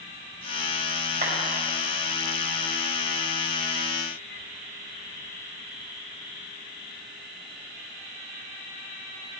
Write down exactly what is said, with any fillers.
(no speech)